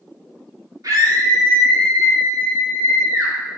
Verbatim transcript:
(no speech)